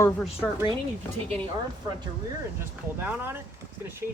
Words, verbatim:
Or if it starts raining, you can take any arm, front to rear, and just pull down on it. It's going to change.